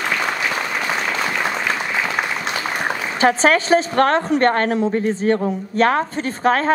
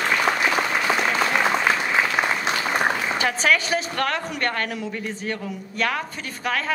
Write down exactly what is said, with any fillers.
Tatsächlich brauchen wir eine Mobilisierung. Ja, für die Freiheit.